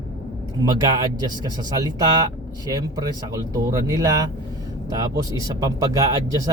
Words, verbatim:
mag-a-adjust ka sa salita, syempre sa kultura nila. Tapos isa pang pag-a-adjust